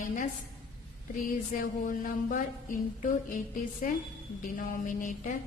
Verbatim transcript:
minus three is a whole number into eight is a denominator.